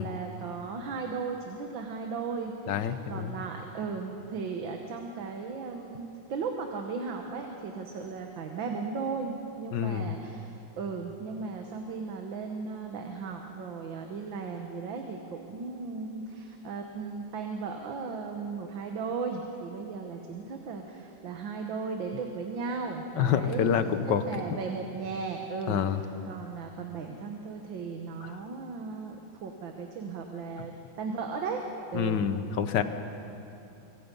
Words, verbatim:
là có hai đôi, chính thức là hai đôi. Đấy. Còn lại ừ, thì trong cái cái lúc mà còn đi học ấy thì thật sự là phải ba bốn đôi, nhưng ừ. mà ừ nhưng mà sau khi mà lên đại học rồi đi làm gì đấy thì cũng uh, tan vỡ một hai đôi, thì bây giờ là chính thức là là hai đôi đến được với nhau. Đấy, thế là cũng có về một nhà. Ừ. À. Còn còn bản thân tôi thì nó thuộc vào cái trường hợp là tan vỡ đấy. Ừ. Ừ, không sao.